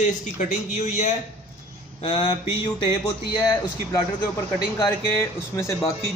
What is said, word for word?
इसकी कटिंग की हुई है, पी यू टेप होती है, उसकी प्लाटर के ऊपर कटिंग करके उसमें से बाकी